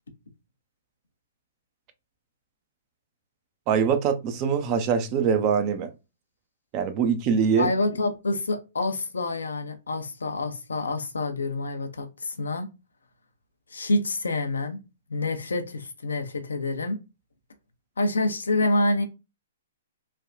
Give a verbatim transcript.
Ayva tatlısı mı, haşhaşlı revani mi? Yani bu ikiliyi Ayva tatlısı asla, yani asla asla asla diyorum ayva tatlısına. Hiç sevmem. Nefret üstü nefret ederim. Haşhaşlı revani